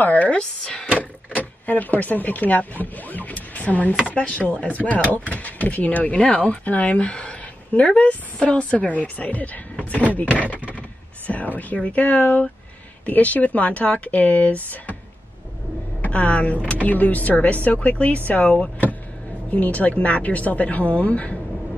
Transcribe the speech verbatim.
cars. And of course I'm picking up someone special as well. If you know, you know. And I'm nervous, but also very excited. It's gonna be good. So here we go. The issue with Montauk is um, you lose service so quickly, so you need to like map yourself at home